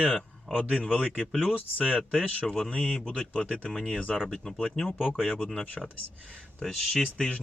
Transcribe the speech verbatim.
Є один великий плюс – це те, що вони будуть платити мені заробітну платню, поки я буду навчатись. Тобто шість тижнів